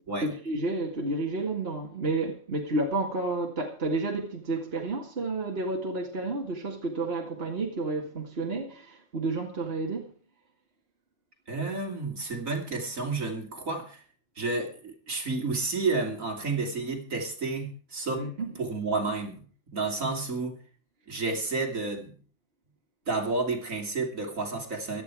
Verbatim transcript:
te Ouais. diriger, te diriger là-dedans. Mais, mais tu l'as pas encore. T'as, t'as déjà des petites expériences, euh, des retours d'expérience, de choses que tu aurais accompagnées, qui auraient fonctionné, ou de gens que tu aurais aidés? Euh, c'est une bonne question. Je ne crois. Je, je suis aussi euh, en train d'essayer de tester ça Mhm. pour moi-même, dans le sens où j'essaie de d'avoir des principes de croissance personnelle